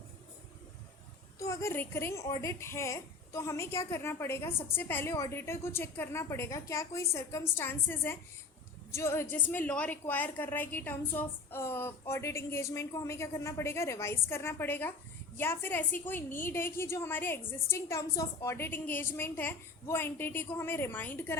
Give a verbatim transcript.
तो अगर recurring audit है तो हमें क्या करना पड़ेगा, सबसे पहले ऑडिटर को चेक करना पड़ेगा क्या कोई सर्कमस्टांसेस हैं जो जिसमें लॉ रिक्वायर कर रहा है कि टर्म्स ऑफ ऑडिट एंगेजमेंट को हमें क्या करना पड़ेगा, रिवाइज करना पड़ेगा, या फिर ऐसी कोई नीड है कि जो हमारे existing terms of audit engagement है वो एंटिटी को हमें रिमाइंड करा